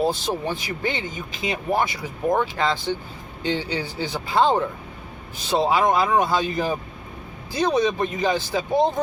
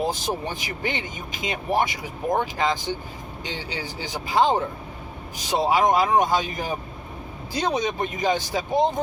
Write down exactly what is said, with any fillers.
Also, once you beat it, you can't wash it because boric acid is, is, is a powder. So I don't I don't know how you're gonna deal with it, but you gotta step over